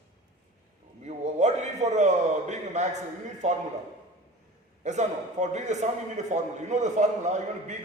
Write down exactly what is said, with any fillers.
You, what do you need for uh, doing a max? You need formula. Yes or no? For doing the sum, you need a formula. You know the formula, you want to be